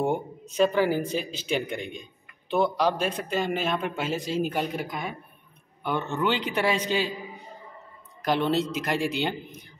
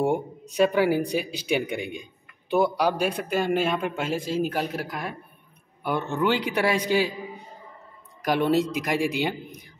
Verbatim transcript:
वो सेफ्रन इन से स्टेन करेंगे। तो आप देख सकते हैं हमने यहाँ पर पहले से ही निकाल के रखा है और रुई की तरह इसके कॉलोनीज दिखाई देती हैं।